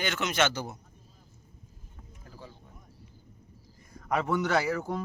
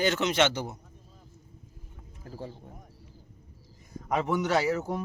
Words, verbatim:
এরকম চার দেবো। আর বন্ধুরা এরকম